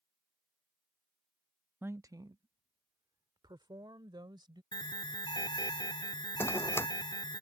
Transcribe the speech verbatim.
nineteen. Perform those